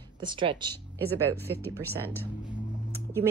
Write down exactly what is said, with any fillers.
The stretch is about fifty percent.